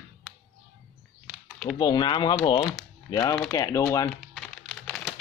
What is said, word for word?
ลูกโป่งน้ำครับผมเดี๋ยวมาแกะดูกัน